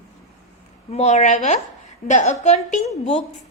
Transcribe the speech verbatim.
Moreover, the accounting books